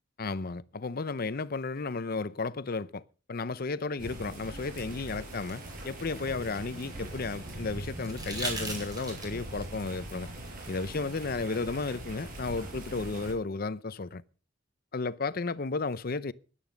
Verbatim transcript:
ஆமாங்க. அப்பம்போது நம்ம என்ன பண்றோம்ன்னு நம்ம ஒரு குழப்பத்துல இருப்போம். இப்ப நம்ம சுயத்தோட இருக்கிறோம். நம்ம சுயத்த எங்கேயும் இழக்காம, எப்படி போய் அவர அணுகி, எப்படி அ இந்த விஷயத்த வந்து கையாள்றதுங்கிறது தான் ஒரு பெரிய குழப்பம் ஏற்படுங்க. இந்த விஷயம் வந்து நான் விதவிதமா இருக்குங்க. நான் ஒரு குறிப்பிட்ட ஒரு ஒரே ஒரு உதாரணத்த சொல்றேன். அதுல பார்த்தீங்கன்னா போம்போது அவங்க சுயத்தை